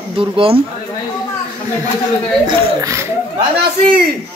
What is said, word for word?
দুর্গম।